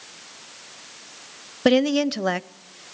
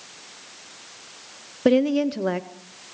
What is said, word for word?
But in the intellect,